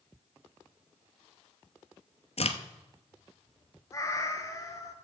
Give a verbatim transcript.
(no speech)